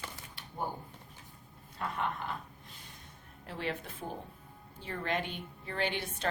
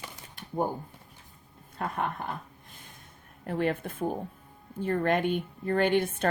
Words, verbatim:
Whoa. Ha ha ha. And we have the Fool. You're ready. You're ready to start.